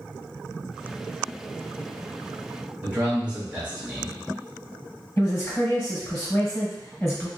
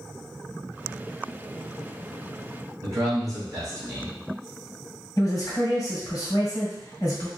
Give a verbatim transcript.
The drums of destiny. He was as courteous, as persuasive, as